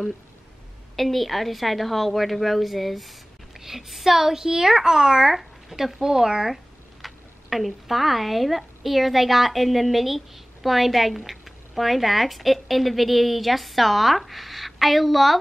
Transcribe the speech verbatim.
in the other side of the hall where the rose is. So here are the four, I mean five ears I got in the mini blind bag, blind bags in the video you just saw. I love